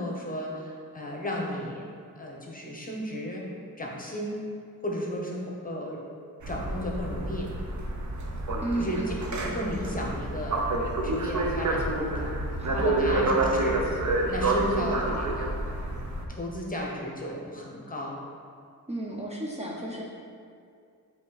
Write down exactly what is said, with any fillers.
够说呃让你呃就是升职涨薪，或者说是呃找工作更容易，就是这更影响一个职业的发展前途。如果它是那说明的话，投资价值就很高。嗯，我是想就是